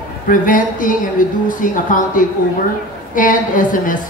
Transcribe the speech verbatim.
preventing and reducing accounting over, and S M S